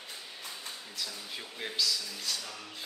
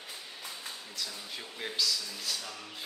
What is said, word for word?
mit seinen Fluchwebs und